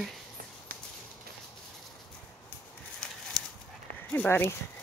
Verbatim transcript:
Hey, buddy.